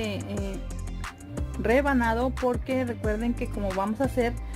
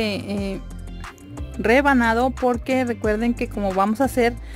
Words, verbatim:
eh, rebanado, porque recuerden que como vamos a hacer